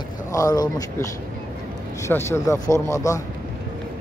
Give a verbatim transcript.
ayrılmış bir şekilde formada